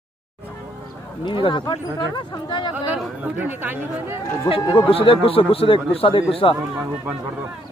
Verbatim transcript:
गुस्सा देख गुस्सा गुस्सा देख गुस्सा देख गुस्सा